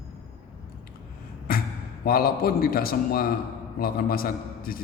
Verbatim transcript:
Walaupun tidak semua melakukan masa